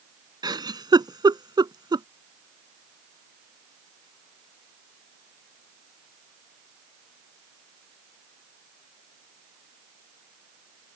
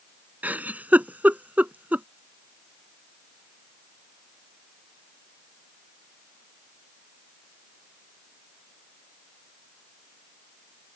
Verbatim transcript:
(no speech)